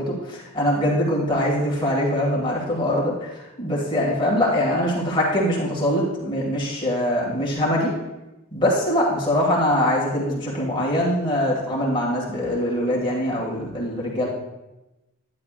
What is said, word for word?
انا بجد كنت عايز الف عليه فاهم لما عرفت الحوار ده. بس يعني فاهم لا يعني انا مش متحكم مش متسلط م- مش آه، مش همجي. بس لا بصراحه انا عايزه تلبس بشكل معين، آه، تتعامل مع الناس ب- الولاد يعني او ال- الرجاله